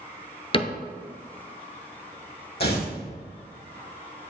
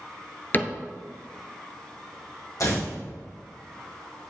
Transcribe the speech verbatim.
(no speech)